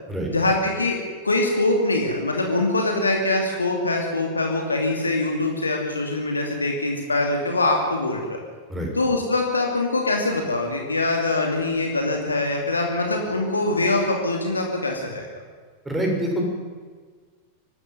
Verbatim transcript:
Right. जहाँ पे कि कोई स्कोप नहीं है। मतलब उनको लगता है कि यार स्कोप है, स्कोप है, वो कहीं से यूट्यूब से या फिर सोशल मीडिया से देख के इंस्पायर होके वो आपको बोल रहा है। राइट। तो उस वक़्त आप उनको कैसे बताओगे कि यार अ, नहीं ये गलत है, या फिर आप मतलब उनको वे ऑफ अप्रोचिंग आपका कैसे रहेगा? राइट, देखो